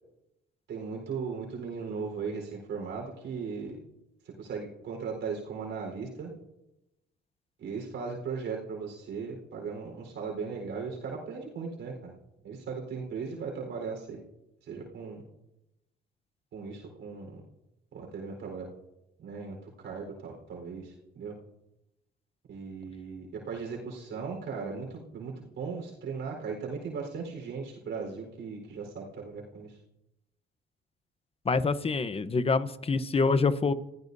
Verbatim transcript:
Tem muito, muito menino novo aí, recém-formado, que você consegue contratar eles como analista e eles fazem projeto pra você, pagando um salário bem legal e os caras aprendem muito, né, cara? Ele sai da tua empresa e vai trabalhar, se- seja com, com isso ou com, ou até mesmo trabalhar, né, em outro cargo, tal, talvez, entendeu? E, e a parte de execução, cara, é muito, é muito bom você treinar, cara. E também tem bastante gente do Brasil que, que já sabe trabalhar com isso. Mas assim, digamos que se hoje eu for